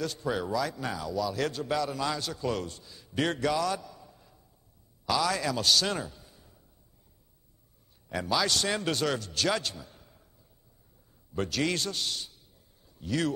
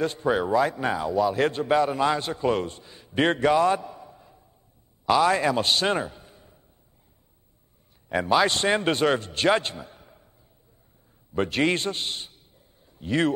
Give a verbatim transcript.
this prayer right now while heads are bowed and eyes are closed. Dear God, I am a sinner, and my sin deserves judgment. But Jesus, you